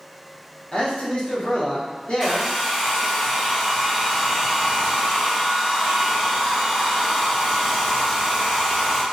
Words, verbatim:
As to Mister Verloc, there...